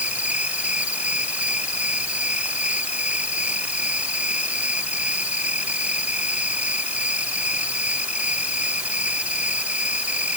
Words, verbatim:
(no speech)